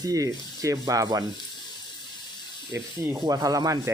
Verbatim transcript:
ที่เชฟบาบอนเอฟซีครัวทรมานใจ